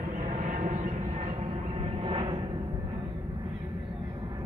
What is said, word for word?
(no speech)